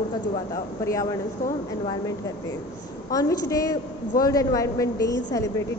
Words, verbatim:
का जो वातावरण पर्यावरण उसको हम एनवायरनमेंट कहते हैं। On which day world environment day is celebrated